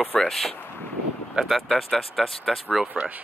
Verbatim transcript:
Fresh. That, that, that's, that's, that's, that's real fresh.